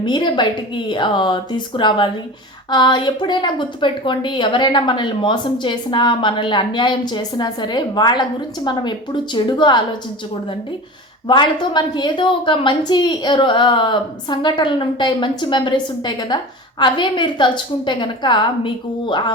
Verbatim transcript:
మీరే బయటికి తీసుకురావాలి. ఎప్పుడైనా గుర్తుపెట్టుకోండి, ఎవరైనా మనల్ని మోసం చేసినా, మనల్ని అన్యాయం చేసినా సరే వాళ్ళ గురించి మనం ఎప్పుడు చెడుగా ఆలోచించకూడదండి. వాళ్ళతో మనకి ఏదో ఒక మంచి సంఘటనలు ఉంటాయి, మంచి మెమరీస్ ఉంటాయి కదా, అవే మీరు తలుచుకుంటే కనుక మీకు